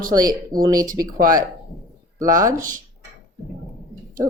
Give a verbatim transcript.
Actually, it will need to be quite large. Oh.